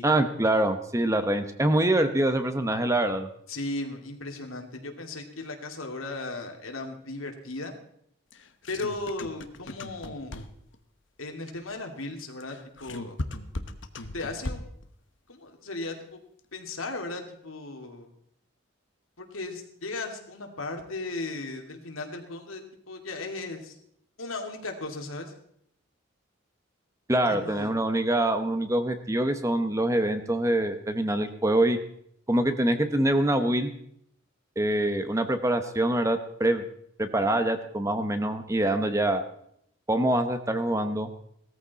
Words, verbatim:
Ah, claro, sí, la Range. Es muy divertido ese personaje, la verdad. Sí, impresionante. Yo pensé que la cazadora era divertida, pero como en el tema de las builds, ¿verdad? Tipo, te hace, ¿cómo sería? Tipo, pensar, ¿verdad? Tipo, porque es- llegas a una parte del final del juego donde tipo ya es una única cosa, ¿sabes? Ya Claro, tenés una no, única, un único objetivo que son los eventos de, de final del juego y como que tenés que tener una build, eh, una preparación, ¿verdad? Pre- preparada ya, tipo, más o menos ideando ya cómo vas a estar jugando